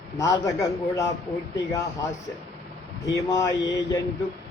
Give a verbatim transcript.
నాటకం కూడా పూర్తిగా హాస్యం. భీమా ఏజెంటు